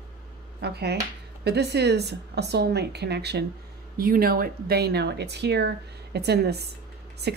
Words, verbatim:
okay? But this is a soulmate connection. You know it, they know it. It's here, it's in this